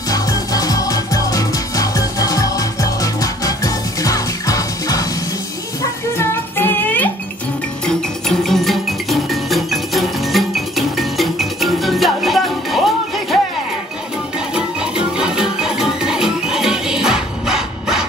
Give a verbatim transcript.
(no speech)